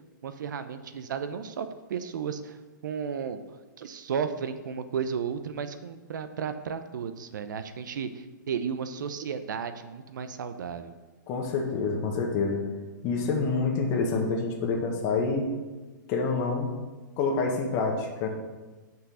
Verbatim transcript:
uma ferramenta utilizada não só por pessoas com, que sofrem com uma coisa ou outra, mas para todos, velho. Acho que a gente teria uma sociedade muito mais saudável. Com certeza, com certeza. E isso é muito interessante da gente poder pensar e, querendo ou não, colocar isso em prática.